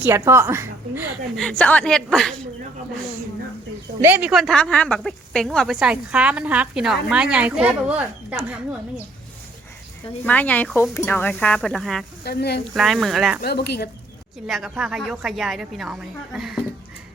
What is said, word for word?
เกียดเพราะจะอดเห็ดปะเล่มีคนท้าห้ามบักไปเป็งหัวไปใส่ค้ามันฮักพี่น้องไม้ใหญ่คมไม้ใหญ่คมพี่น้องไอ้ค้าเพิ่นละฮักลายมือแล้วกินแล้วกับผ้าขยโยกขยายด้วยพี่น้องมา